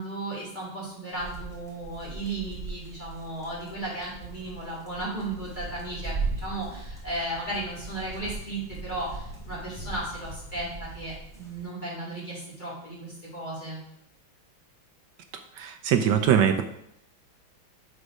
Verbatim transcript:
e sta un po' superando i limiti, diciamo, di quella che è anche un minimo la buona condotta tra amici, ecco, diciamo, ehm, magari non sono regole scritte, però una persona se lo aspetta che non vengano richieste troppe di queste cose. Senti, ma tu hai mai